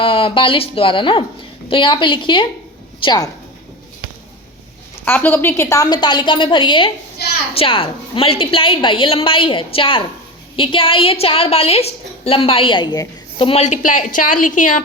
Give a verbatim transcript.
बालिश द्वारा ना, तो यहाँ पे लिखिए चार। आप लोग अपनी किताब में तालिका में भरिए चार, चार मल्टीप्लाइड बाई, ये लंबाई है चार, ये क्या आई है, चार बालिश लंबाई आई है, तो मल्टीप्लाई चार लिखिए यहाँ